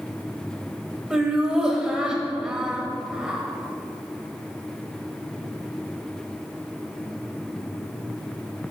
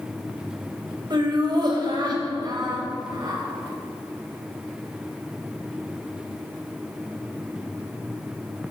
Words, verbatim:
(no speech)